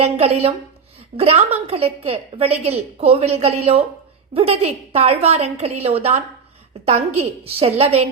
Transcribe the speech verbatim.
இடங்களிலும் கிராமங்களுக்கு வெளியில் கோவில்களிலோ விடுதி தாழ்வாரங்களிலோ தான் தங்கி செல்ல வேண்டும்.